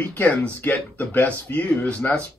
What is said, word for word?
weekends get the best views, and that's